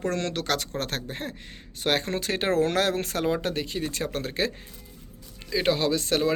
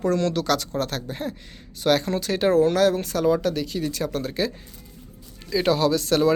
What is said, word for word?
কাপড়ের মধ্যে কাজ করা থাকবে। হ্যাঁ, সো এখন হচ্ছে এটার ওড়না এবং সালোয়ারটা দেখিয়ে দিচ্ছি আপনাদেরকে। এটা হবে সালোয়ার